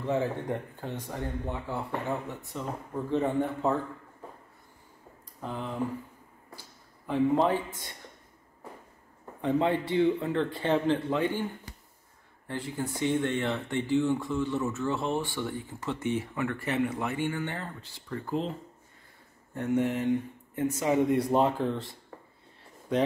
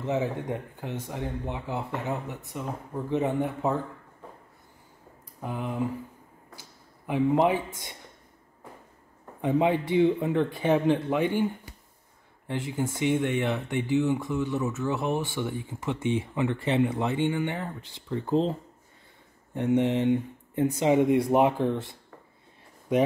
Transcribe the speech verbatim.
I'm glad I did that because I didn't block off that outlet, so we're good on that part. Um, I might, I might do under cabinet lighting. As you can see, they uh, they do include little drill holes so that you can put the under cabinet lighting in there, which is pretty cool. And then inside of these lockers,